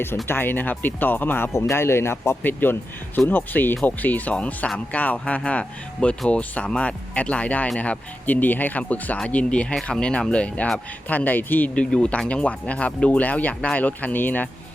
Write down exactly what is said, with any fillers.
สนใจนะครับติดต่อเข้ามาหาผมได้เลยนะป๊อปเพชรยนต์ศูนย์ หก สี่ หก สี่ สอง สาม เก้า ห้า ห้าเบอร์โทรสามารถแอดไลน์ได้นะครับยินดีให้คำปรึกษายินดีให้คำแนะนำเลยนะครับท่านใดที่อยู่ต่างจังหวัดนะครับดูแล้วอยากได้รถคันนี้นะ